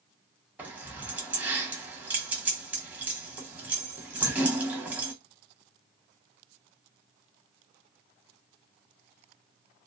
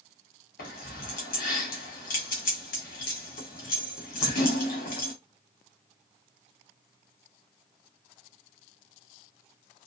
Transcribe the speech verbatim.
(no speech)